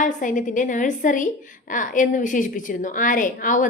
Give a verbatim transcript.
സൈന്യത്തിൻ്റെ നഴ്സറി എന്ന് വിശേഷിപ്പിച്ചിരുന്നു. ആരെ? അവധ്